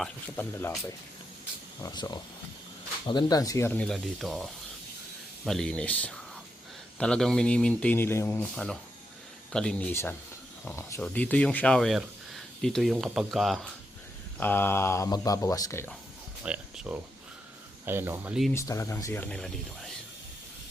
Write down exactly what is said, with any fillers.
Sa panlalaki. Oh, so, maganda ang C R nila dito. Oh. Malinis. Talagang mini-maintain nila yung ano, kalinisan. Oh, so, dito yung shower. Dito yung kapag ka, uh, magbabawas kayo. Ayan. So, ayan o. Oh, malinis talagang C R nila dito guys.